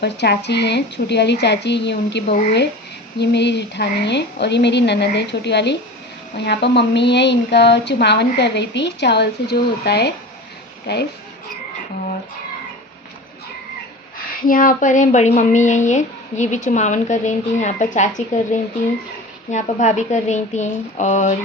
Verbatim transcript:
और चाची हैं, छोटी वाली चाची, ये उनकी बहू है, ये मेरी जेठानी है और ये मेरी ननद है छोटी वाली। और यहाँ पर मम्मी है, इनका चुमावन कर रही थी चावल से जो होता है गाइस। और यहाँ पर है बड़ी मम्मी है, ये ये भी चुमावन कर रही थी। यहाँ पर चाची कर रही थी, यहाँ पर भाभी कर रही थी और